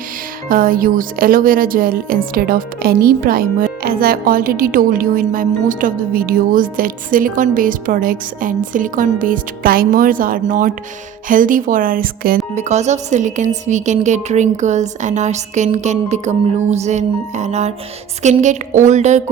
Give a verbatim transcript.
uh, use aloe vera gel instead of any primer. As I already told you in my most of the videos that silicone based products and silicone based primers are not healthy for our skin. Because of silicones we can get wrinkles and our skin can become loosened and our skin get older